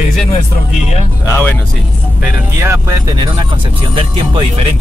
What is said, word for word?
Ese es nuestro guía. Ah, bueno, sí. Pero el guía puede tener una concepción del tiempo diferente.